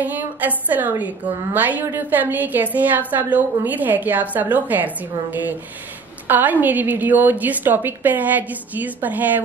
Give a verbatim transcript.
अस्सलाम वालेकुम my YouTube family, कैसे हैं आप सब लोग। उम्मीद है कि आप सब लोग खैर से होंगे। आज मेरी वीडियो जिस टॉपिक पर है, जिस चीज पर है